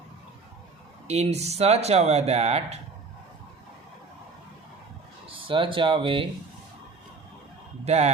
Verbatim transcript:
in such a way that such a way that